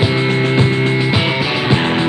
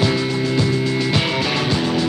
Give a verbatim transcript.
(no speech)